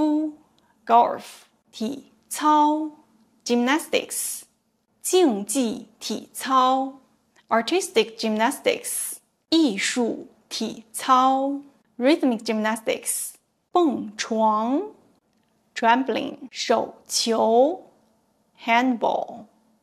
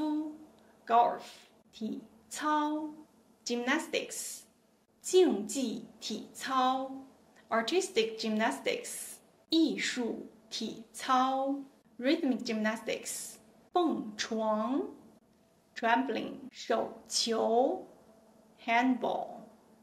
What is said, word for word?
golf 体操 gymnastics 竞技体操 artistic gymnastics 艺术体操 rhythmic gymnastics 蹦床 trampoline 手球 handball